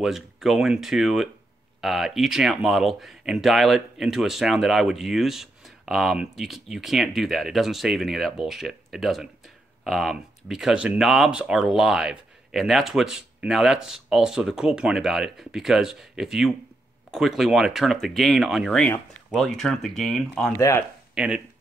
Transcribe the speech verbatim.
was go into uh, each amp model and dial it into a sound that I would use. Um, you, you can't do that. It doesn't save any of that bullshit. It doesn't. Um, because the knobs are live. And that's what's, now that's also the cool point about it, because if you quickly want to turn up the gain on your amp, well, you turn up the gain on that and it